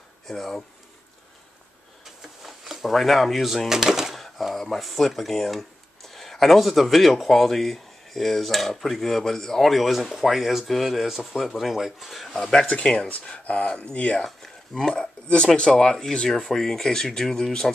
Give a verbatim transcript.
you know. But right now I'm using uh, my flip again. I noticed that the video quality is uh, pretty good, but the audio isn't quite as good as the flip. But anyway, uh, back to cans. Uh, yeah, M this makes it a lot easier for you in case you do lose something.